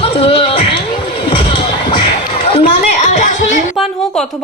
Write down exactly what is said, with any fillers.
মানে আসলে ধূমপান হোক অথবা